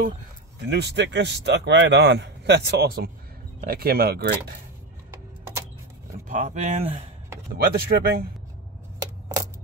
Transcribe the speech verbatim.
The new sticker stuck right on. That's awesome. That came out great. And pop in the weather stripping.